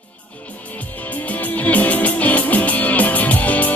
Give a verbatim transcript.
(no speech)